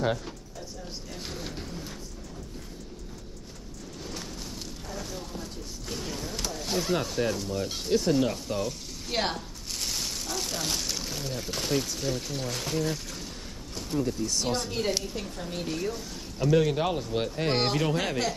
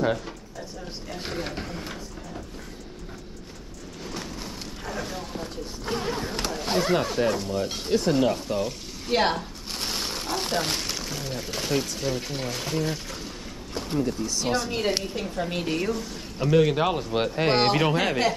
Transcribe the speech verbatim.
Okay. That's what I was asking you. I don't know how much is in there, but it's not that much. It's enough though. Yeah. Awesome. We have the plates and everything right here. Let me get these sauces. You don't need anything from me, do you? A million dollars, but hey, well, if you don't have it.